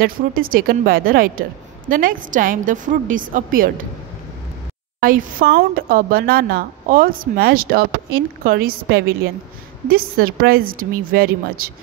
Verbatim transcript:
That fruit is taken by the writer. The next time the fruit disappeared. I found a banana all smashed up in Curry's pavilion. This surprised me very much.